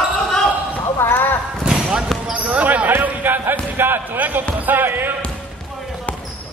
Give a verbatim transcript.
走埋啊！玩做玩做。喂，睇時間睇時間，做一個動態。